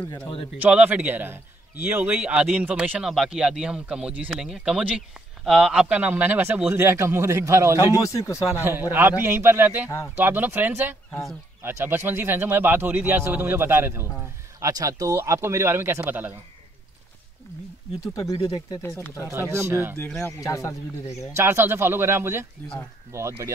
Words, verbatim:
चौदह फीट गहरा है। ये हो गई आधी इन्फॉर्मेशन और बाकी आधी हम कमोजी से लेंगे। कमोजी आ, आपका नाम मैंने वैसे बोल दिया कमोद एक बार ऑलरेडी, आप भी यहीं पर रहते हैं। हाँ। तो आप दोनों फ्रेंड्स हैं? हाँ। अच्छा, बचपन से फ्रेंड्स हैं, मुझे बात हो रही थी आज सुबह तो मुझे बता रहे थे वो। हाँ। अच्छा, तो आपको मेरे बारे में कैसे पता लगा? यूट्यूब पे वीडियो देखते थे, चार साल से वीडियो देख रहे हैं, चार साल से फॉलो कर रहे हैं आप मुझे। बहुत बढ़िया।